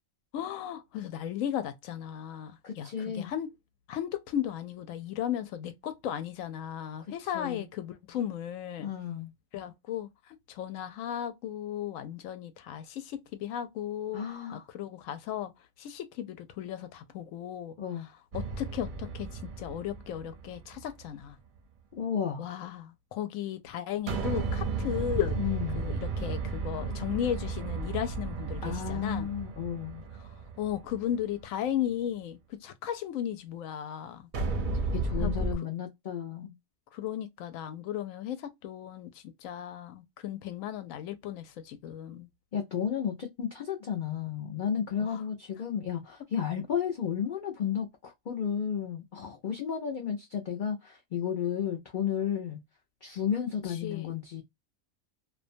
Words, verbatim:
헉, 그래서 난리가 났잖아. 야, 그게 그치, 한, 한두 푼도 아니고 나 일하면서 내 것도 아니잖아. 그치. 회사의 그 물품을. 응. 그래갖고 전화하고 완전히 다 씨씨티비 하고 막 아, 그러고 가서 씨씨티비로 돌려서 다 보고 어, 어떻게 어떻게 진짜 어렵게 어렵게 찾았잖아. 우와. 와, 거기 다행히도 카트 그 음. 이렇게 그거 정리해 주시는 일하시는 분들 계시잖아. 아, 어. 어, 그분들이 다행히 그 착하신 분이지 뭐야. 되게 좋은 하고 사람 그 만났다. 그러니까 나 안 그러면 회사 돈 진짜 근 백만 원 날릴 뻔했어 지금. 야, 너는 어쨌든 찾았잖아. 나는 와, 그래가지고 지금, 야, 이 알바에서 얼마나 번다고 그거를, 아, 오십만 원이면 진짜 내가 이거를 돈을 주면서 다니는 그치. 건지.